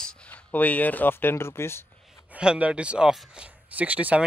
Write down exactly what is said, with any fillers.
over here of ten rupees, and that is of sixty-seven